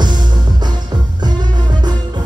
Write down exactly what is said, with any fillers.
(no speech)